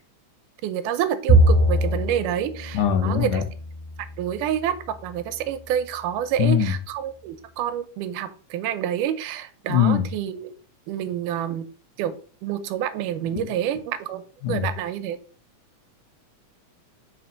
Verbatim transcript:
Thì người ta rất là tiêu cực về cái vấn đề đấy. Ờ, Đó, đúng người rồi ta đấy. sẽ phản đối gay gắt hoặc là người ta sẽ gây khó dễ, Ừm. không để cho con mình học cái ngành đấy ấy. Đó, Ừm. thì mình, ờm, kiểu, một số bạn bè của mình như thế ấy, bạn có người Ừm. bạn nào như thế?